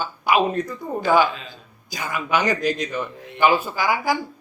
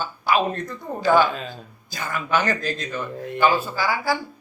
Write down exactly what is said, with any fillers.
tahun itu tuh udah jarang banget ya gitu. Kalau sekarang kan